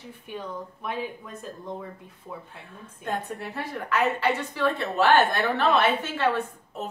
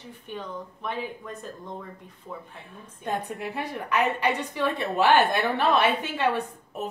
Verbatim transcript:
did you feel, why did, was it lower before pregnancy? That's a good question. I, I just feel like it was. I don't know. I think I was over